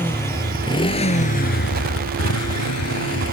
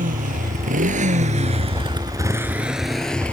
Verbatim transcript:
(no speech)